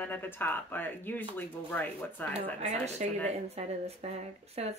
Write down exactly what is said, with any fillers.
And at the top, I usually will write what size no, I decided. I gotta show you the inside of this bag. So it's